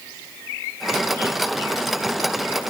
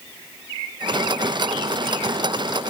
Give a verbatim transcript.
(no speech)